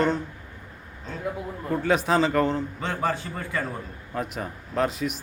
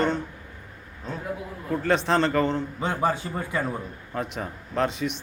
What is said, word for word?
कुठल्या स्थानकावरून? बार्शी बस स्टँडवरून. अच्छा, बार्शी